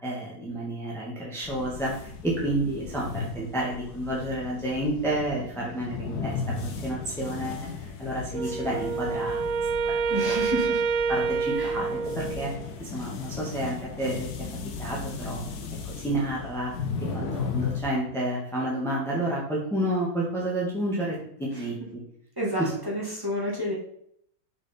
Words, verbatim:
ehm, in maniera incresciosa e quindi insomma per tentare di coinvolgere la gente e far rimanere in testa a continuazione, allora si dice: "Beh, inquadra partecipare", perché insomma non so se anche a te ti è capitato, però ecco si narra che quando un docente fa una domanda: "Allora qualcuno ha qualcosa da aggiungere?" Tutti zitti. Esatto, nessuno chiede